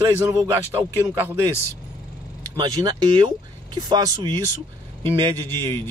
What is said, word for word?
três anos eu vou gastar o que num carro desse? Imagina eu que faço isso em média de...